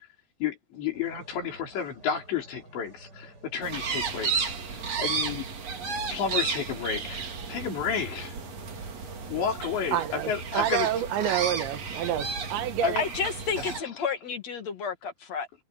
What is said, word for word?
You're, you're not twenty-four seven. Doctors take breaks. Attorneys take breaks. I mean, plumbers take a break. Take a break. Walk away. I know, I've got, I've I, got know a, I know, I know, I know. I get it. I just think it's important you do the work up front.